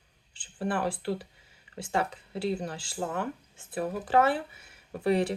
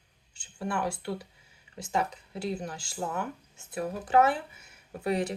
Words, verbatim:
щоб вона ось тут ось так рівно йшла з цього краю, вирівняла.